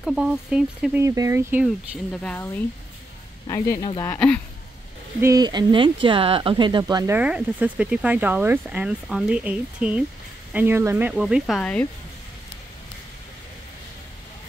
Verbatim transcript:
Pokeball seems to be very huge in the valley. I didn't know that. The Ninja, okay, the blender, this is fifty-five dollars, ends on the eighteenth, and your limit will be five.